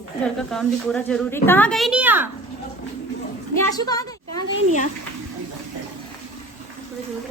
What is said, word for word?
घर का काम भी पूरा जरूरी। कहाँ गई निया? नियाशु कहाँ गई? कहाँ गई निया?